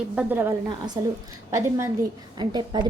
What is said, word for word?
ఇబ్బందుల వలన అసలు పది మంది అంటే పది